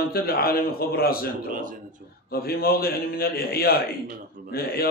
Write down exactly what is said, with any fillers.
لعالم خبرة سنتو وفي موضع من الإحياء